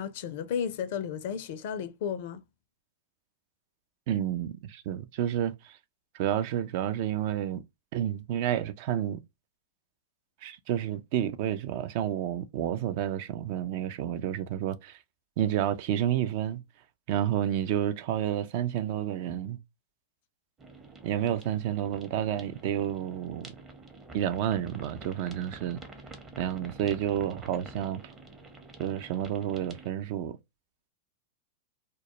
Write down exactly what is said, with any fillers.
要整个辈子都留在学校里过吗？嗯，是，就是主要是主要是因为，嗯，应该也是看，就是地理位置吧。像我我所在的省份那个时候，就是他说，你只要提升一分，然后你就超越了三千多个人，也没有三千多个，大概得有一两万人吧，就反正是那样的，所以就好像就是什么都是为了分数。